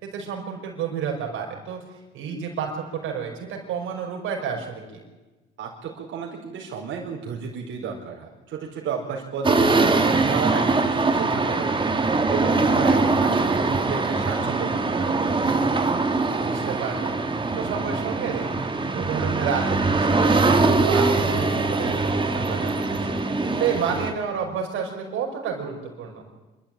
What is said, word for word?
এতে সম্পর্কের গভীরতা বাড়ে। তো এই যে পার্থক্যটা রয়েছে এটা কমানোর উপায়টা আসলে কি? পার্থক্য কমাতে কিন্তু সময় এবং ধৈর্য দুইটাই দরকার হয়। ছোট, ছোট অভ্যাস বদলে মনে রাখা সবচেয়ে ভালো। এতে করে মানসিক এবং একটা স্বাচ্ছন্দ্য বোধ হয়। বুঝতে পারলাম। তো সময়ের সঙ্গে এ ধরনের আচরণ স্বাভাবিক বা পরিবর্তনের ব্যাপারটা বুঝতে পারলাম। তো এই মানিয়ে নেওয়ার অভ্যাসটা আসলে কতটা গুরুত্বপূর্ণ?